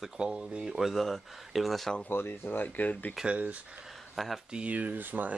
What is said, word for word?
the quality or the even the sound quality isn't that good because I have to use my